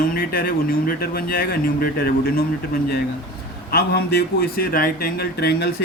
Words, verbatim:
Denominator है वो numerator बन जाएगा, न्यूमरेटर है वो डिनोमिनेटर बन जाएगा। अब हम देखो इसे राइट एंगल ट्रायंगल से